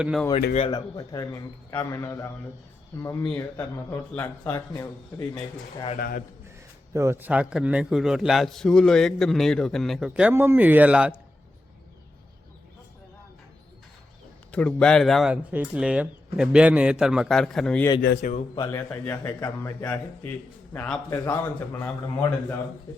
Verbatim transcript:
નવ વડે વહેલા ઉભા થઈને એમ કામે ન જવાનું. મમ્મીએ અત્યારમાં રોટલા શાક ને એવું કરી નાખ્યું છે આડા હાથ. તો શાક કરી નાખ્યું, રોટલા આજ સૂલો એકદમ નેવરો કરી નાખ્યો. કેમ મમ્મી વહેલા થોડુંક બહાર જવાનું છે એટલે એમ. ને બેને અત્યારમાં કારખાનું વી જશે, ઉપા લેતા જશે, કામમાં જશે. ને આપણે જવાનું છે પણ આપણે મોડે જવાનું છે.